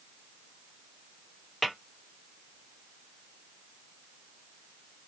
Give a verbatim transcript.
(no speech)